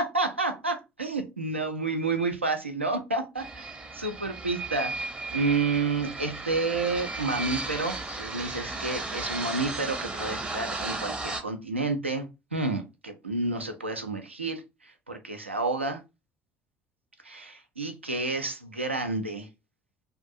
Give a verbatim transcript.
No, muy, muy, muy fácil, ¿no? Super pista. Mm, este mamífero, le dices que es un mamífero que puede estar en cualquier continente, mm, que no se puede sumergir porque se ahoga y que es grande.